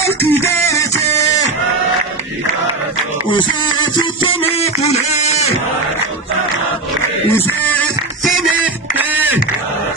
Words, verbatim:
وصارت الطماط له وصارت الطماط له